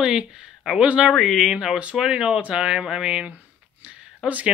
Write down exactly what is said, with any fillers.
I was not eating. I was sweating all the time. I mean, I was skinny.